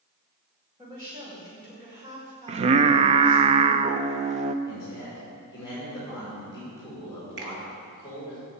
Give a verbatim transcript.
From a shelf he took a half-fat glass. Instead, he landed upon a deep pool of water, cold